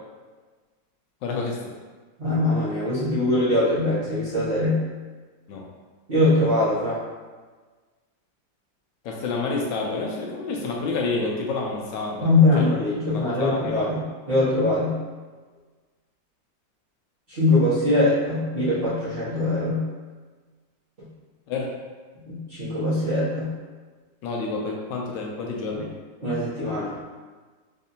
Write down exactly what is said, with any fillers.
Ora questo. Ah, mamma mia, questo è tipo quello di Outer Banks, hai visto la serie? No. Io l'ho trovato, fra. Castellammare di Stabia. C'è sono quelli carini, con tipo la mansarda. Non verranno lì, ma l'ho trovato. Io l'ho trovato. cinque posti letto, millequattrocento euro. Eh? cinque posti letto. No, dico per quanto tempo, quanti giorni? Una settimana.